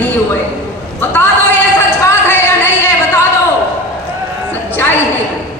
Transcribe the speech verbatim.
नहीं हुए। बता दो ये सच बात है या नहीं है, बता दो, सच्चाई है।